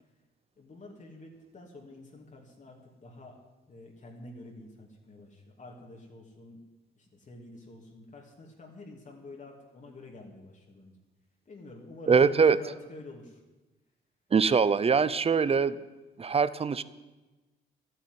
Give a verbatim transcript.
Bunları tecrübe ettikten sonra insanın karşısına artık daha kendine göre bir insan çıkmaya başlıyor. Arkadaşı olsun, işte sevgilisi olsun, karşısına çıkan her insan böyle artık ona göre gelmeye başlıyor bence. Bilmiyorum, umarım Evet, sizin için de evet. artık öyle olur. İnşallah. Yani şöyle, her tanış